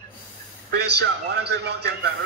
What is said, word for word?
Finish up one hundred mountain climb.